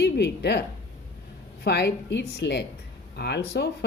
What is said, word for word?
Meter. five its length. Also